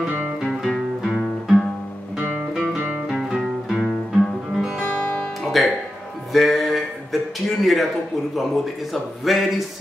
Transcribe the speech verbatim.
Okay, the the tune here I talk about is a very